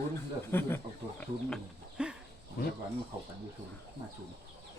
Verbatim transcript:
ศูนย์เลือกเอาตัวศูนย์หนึ่งวันมันเข้ากันอยู่ศูนย์มาศูนย์